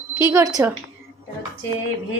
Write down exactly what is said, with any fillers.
কি করছো? হচ্ছে